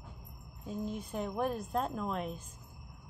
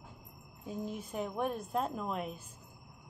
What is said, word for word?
And you say, what is that noise?